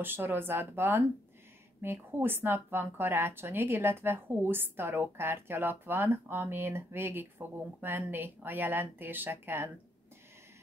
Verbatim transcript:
sorozatban még húsz nap van karácsonyig, illetve húsz tarókártyalap van, amin végig fogunk menni a jelentéseken.